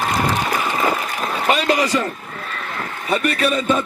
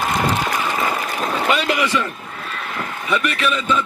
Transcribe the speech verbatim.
Sayın Bakanlar, hadi gelen